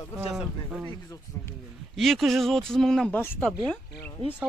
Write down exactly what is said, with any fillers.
Bir jasar ne? iki yüz otuz mingdan. iki yüz otuz mingdan bastap, ya?